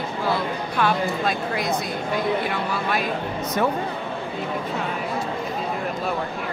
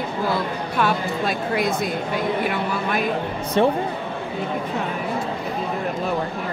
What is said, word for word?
Well, cop like crazy, but you don't want light. Silver? You could try. You can do it lower here.